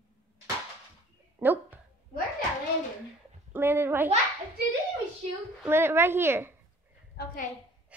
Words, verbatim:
Nope. Where's that landed? Landed right. What? Did it even shoot? Landed right here. Okay.